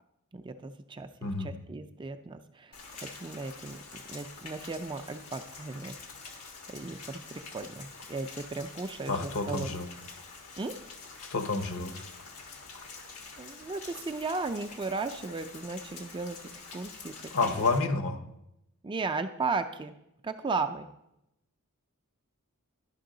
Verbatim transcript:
где-то за час и в Мгм. часе езды от нас. Хотим на эту, на, на ферму альпак сгонять. И там прикольно. И ты прям кушаешь А на кто там жил? холоде. М? Кто там жил? Ну, это семья, они их выращивают и начали делать экскурсии А, такие. Фламинго? Не, альпаки, как ламы.